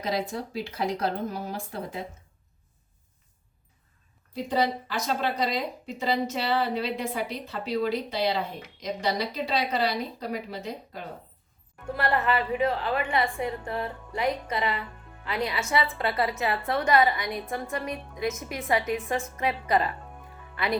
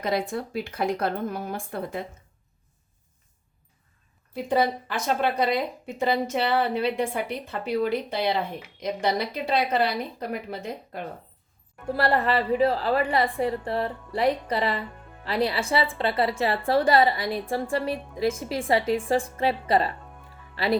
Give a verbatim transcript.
करायचं पीठ खाली काढून, मग मस्त होतात. पित्रां अशा प्रकारे पित्रांच्या नैवेद्यासाठी थापी वडी तयार आहे. एकदा नक्की ट्राय करा आणि कमेंटमध्ये कळवा. तुम्हाला हा व्हिडिओ आवडला असेल तर लाईक करा आणि अशाच प्रकारच्या चवदार आणि चमचमीत रेसिपीसाठी सबस्क्राईब करा आणि